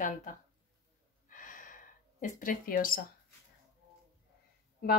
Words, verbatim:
encanta. Es preciosa.